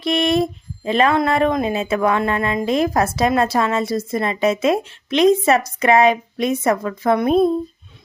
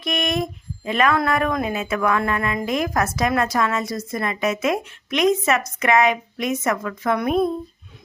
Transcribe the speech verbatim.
ఎలా ఉన్నారు? నేనైతే బాగున్నానండి. ఫస్ట్ టైం నా ఛానల్ చూస్తున్నట్టయితే please subscribe, please support for me.